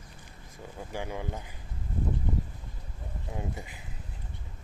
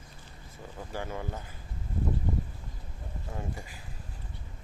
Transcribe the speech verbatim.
So దానివల్ల అంతే.